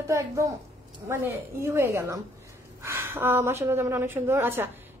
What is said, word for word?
তো একদম মানে ই হয়ে গেলাম। মাশাআল্লাহ জামাটা অনেক সুন্দর। আচ্ছা